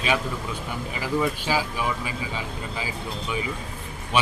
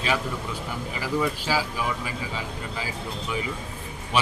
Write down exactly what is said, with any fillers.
യാതൊരു പ്രശ്നം ഇടതുപക്ഷ ഗവൺമെൻറ് കാലത്ത് രണ്ടായിരത്തി ഒമ്പതിൽ